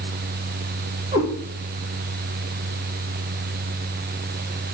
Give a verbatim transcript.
(no speech)